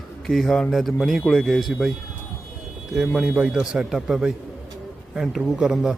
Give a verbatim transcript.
ਕੀ ਹਾਲ ਨੇ? ਅੱਜ ਮਣੀ ਕੋਲੇ ਗਏ ਸੀ ਬਾਈ, ਤੇ ਮਣੀ ਬਾਈ ਦਾ ਸੈਟਅਪ है ਬਾਈ इंटरव्यू करन दा।